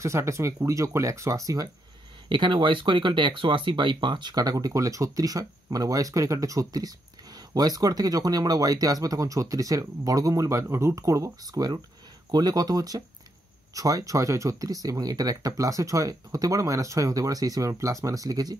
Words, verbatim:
একশো ষাটের সঙ্গে কুড়ি যোগ করলে একশো আশি হয়। এখানে ওয়াই স্কোয়ার ইকুয়াল টু একশো আশি বাই পাঁচ কাটাকুটি করলে ছত্রিশ হয়, মানে ওয়াই স্কোয়ার ইকুয়াল টু ছত্রিশ। ওয়াই স্কোয়ার থেকে যখনই আমরা ওয়াইতে আসবো তখন ছত্রিশের বর্গমূল বা রুট করবো, স্কোয়ার রুট করলে কত হচ্ছে ছয়, ছয় ছয় ছত্রিশ, এবং এটার একটা প্লাসে ছয় হতে পারে মাইনাস ছয় হতে পারে, সেই হিসেবে আমরা প্লাস মাইনাস লিখেছি।